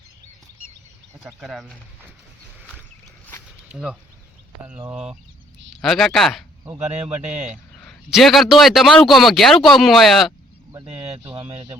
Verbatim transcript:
ચક્કર આવે. Hello hello હા કાકા શું કરે બટે? જે કરતો હોય તમારું કોમ ઘેરું કોમ હોય બટે. તું અમે રીતે